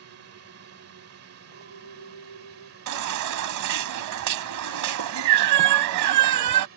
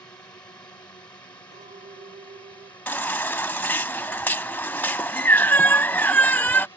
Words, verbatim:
(no speech)